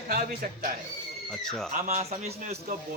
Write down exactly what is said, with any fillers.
खा भी सकता है। अच्छा, हम आसामी में उसको